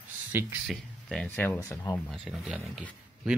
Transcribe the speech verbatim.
Siksi tein sellaisen homman. Siinä on tietenkin